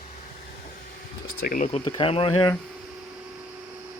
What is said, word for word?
Just take a look with the camera here.